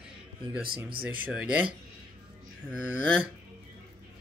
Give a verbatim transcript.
İyi göstereyim size şöyle. Hı.